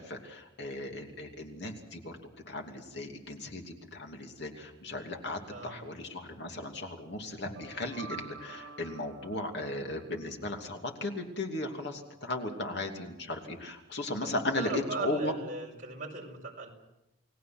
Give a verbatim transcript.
عارفة آآ ال ال الناس دي برضه بتتعامل إزاي، الجنسية دي بتتعامل إزاي، مش عار لأ قعدت بتاع حوالي شهر مثلًا، شهر ونُص لأ بيخلّي ال الموضوع آآ بالنسبة لك صعب، بعد كده بيبتدي خلاص تتعوّد بقى عادي ومش عارف إيه، خصوصًا مثلًا أنا لقيت بتختار بقى ال صعوبة ال الكلمات المتقّلة.